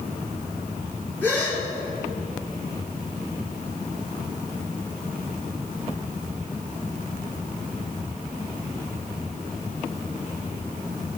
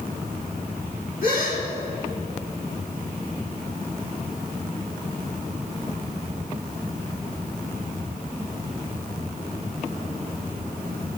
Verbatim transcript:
(no speech)